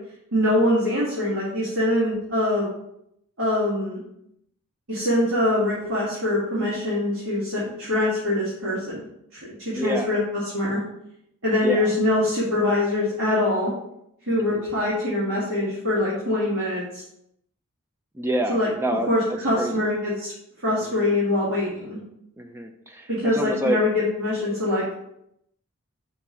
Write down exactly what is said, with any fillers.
no one's answering. Like you send in a um you sent a request for permission to send, transfer this person tr- to Yeah, transfer a customer, and then yeah, there's no supervisors at all who reply to your message for like twenty minutes. So yeah. like of No, course the that's crazy. customer gets frustrated while waiting Mhm. It's because like almost they like never get permission. So like